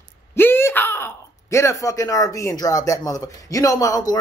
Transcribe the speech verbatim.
Yeehaw! Get a fucking R V and drive that motherfucker. You know my Uncle